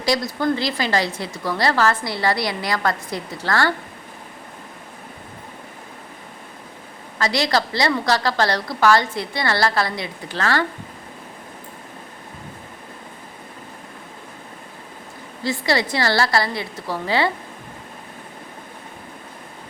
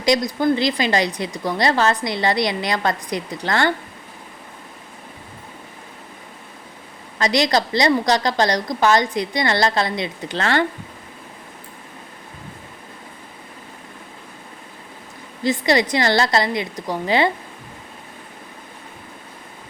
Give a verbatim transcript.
Table spoon refined oil சேர்த்துக்கோங்க. வாசனை இல்லாத எண்ணெயாக பார்த்து சேர்த்துக்கலாம். அதே கப்பில் முக்கால் கப் அளவுக்கு பால் சேர்த்து நல்லா கலந்து எடுத்துக்கலாம். விஸ்கை வச்சு நல்லா கலந்து எடுத்துக்கோங்க.